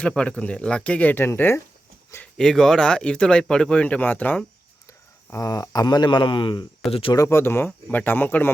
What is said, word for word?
ఇట్లా పడుకుంది. లక్కీగా ఏంటంటే ఈ గోడ ఇవతల వైపు పడిపోయి ఉంటే మాత్రం అమ్మని మనం కొంచెం చూడకపోదాము. బట్ అమ్మ కూడా